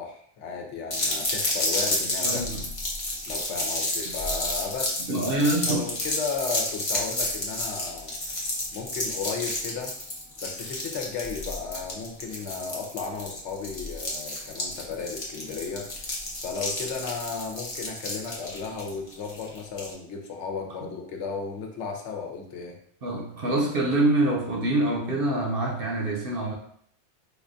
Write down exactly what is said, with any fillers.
عادي يعني هتخسر وزن يعني لو فاهم قصدي. فبس كده كنت هقول لك ان انا ممكن قريب كده بس في الشتا الجاي بقى ممكن اطلع انا واصحابي كمان سفرية لاسكندرية. فلو كده انا ممكن اكلمك قبلها وتظبط مثلا ونجيب صحابك برضه وكده ونطلع سوا. قلت ايه؟ خلاص كلمني لو فاضيين او كده معاك يعني دايسين على